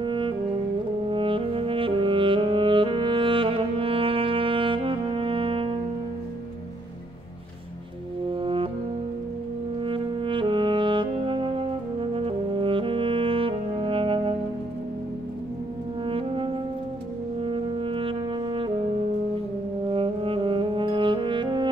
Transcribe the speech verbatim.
(no speech)